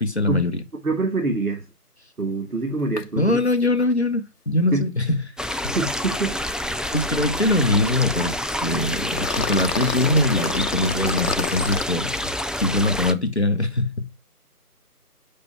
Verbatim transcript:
Fuiste la ¿Tú, mayoría. ¿Tú qué preferirías? ¿Tú, tú sí comerías? ¿Tú no, no, yo no, yo no. Yo no sé. Pues creo que lo mismo, porque el chocolate es uno y la pizza no puede ser, entonces por simple matemática.